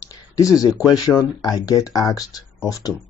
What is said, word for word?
This is a question I get asked often.